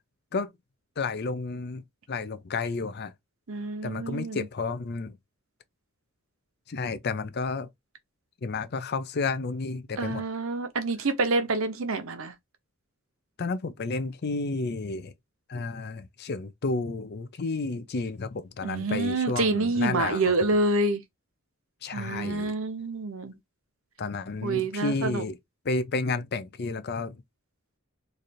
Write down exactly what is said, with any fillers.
ก็ไหลลง ไหลลงไกลอยู่ครับ อืแต่มันก็ไม่เจ็บ ม เพราะว่ามัน ใช่ แต่มันก็ หิมะก็เข้าเสื้อนู่นนี่เต็มอ๋อ ไปหมด อันนี้ที่ไปเล่น ไปเล่นที่ไหนมานะ? ตอนนั้นผมไปเล่นที่ อ่า เฉิงตูที่จีนครับผม ตออืนนั้นไปม ช่วงจีนนี่หหิน้ามหนะเยวอะพอเลย ย ใชอ่ ืม ตอนนั้นอุ๊ย พน่าี่สนุก ไป ไปงานแต่งพี่ แล้วก็